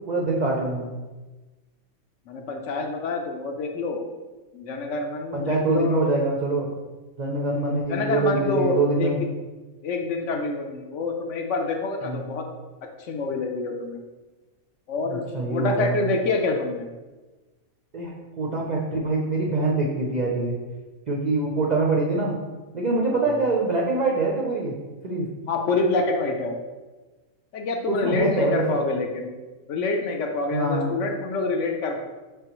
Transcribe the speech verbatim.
पूरा दिन काट लूंगा। मैंने पंचायत बताया तो वो देख लो, जनगण मन पंचायत दो दिन में हो जाएगा। चलो जनगण मन जनगण मन तो दो दिन एक, एक दिन का मिल वो तुम एक बार देखोगे ना तो बहुत अच्छी मूवी लगेगी तुम्हें। और कोटा फैक्ट्री देखी है क्या तुमने? कोटा फैक्ट्री भाई मेरी बहन देखती थी यार ये, क्योंकि वो कोटा में पड़ी थी ना। लेकिन मुझे पता है क्या ब्लैक एंड व्हाइट है क्या पूरी सीरीज? हाँ पूरी ब्लैक एंड व्हाइट है। क्या तुम रिलेट नहीं कर पाओगे, लेकिन रिलेट नहीं कर पाओगे। स्टूडेंट हम लोग रिलेट कर